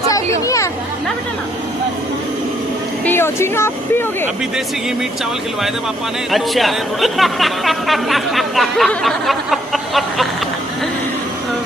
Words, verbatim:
चाय पीनी है ना बेटा ना पियो चीनू आप पियोगे अभी देसी घी मीट चावल खिलवाए थे पापा ने अच्छा तो